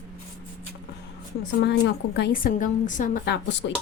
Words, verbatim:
Samahan niyo ako guys hanggang sa matapos ko ito.